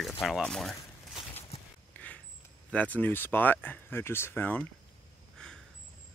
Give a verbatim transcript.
I gotta find a lot more. That's a new spot I just found.